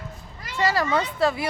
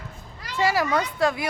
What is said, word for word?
છે ને મસ્ત વ્યૂ